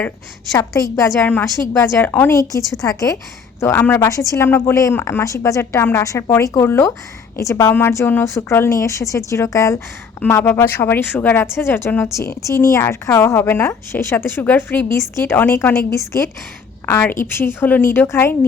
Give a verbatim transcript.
সাপ্তাহিক বাজার, মাসিক বাজার, অনেক কিছু থাকে। তো আমরা বাসে ছিলাম না বলে মাসিক বাজারটা আমরা আসার পরেই করলো। এই যে বাবা মার জন্য সুক্রল নিয়ে এসেছে, জিরোক্যাল। মা বাবা সবারই সুগার আছে, যার জন্য চিনি আর খাওয়া হবে না। সেই সাথে সুগার ফ্রি বিস্কিট, অনেক অনেক বিস্কিট। আর ইপসি হলো নিডো খায়।